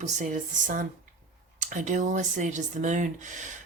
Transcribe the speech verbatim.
people see it as the sun. I do always see it as the moon.